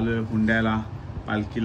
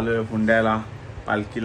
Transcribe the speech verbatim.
हुंड्याला पालखीला